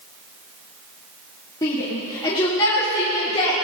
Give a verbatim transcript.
leaving, and you'll never see me again.